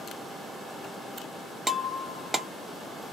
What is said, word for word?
(no speech)